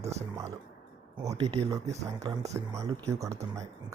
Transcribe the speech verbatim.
సినిమాలు ఓటీటీలోకి సంక్రాంతి సినిమాలు క్యూ కడుతున్నాయి.